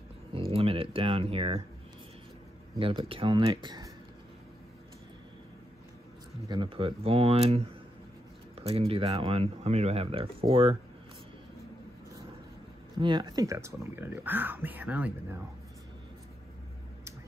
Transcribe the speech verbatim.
limit it down here. I gotta put Kelnick. I'm gonna put Vaughn. Probably gonna do that one. How many do I have there? Four. Yeah, I think that's what I'm gonna do. Oh man, I don't even know.